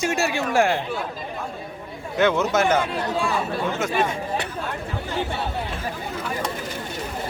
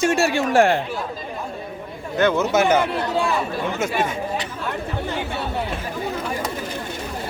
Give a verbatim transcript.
கிட்டே இருக்கே உள்ள ஏ ஒரு பாயிண்டா ஒன் பிளஸ் த்ரீ